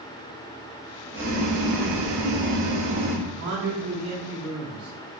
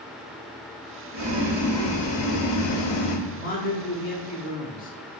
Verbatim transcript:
Modern Julian figurines.